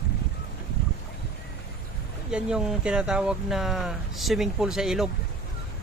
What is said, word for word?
Yan yung tinatawag na swimming pool sa ilog.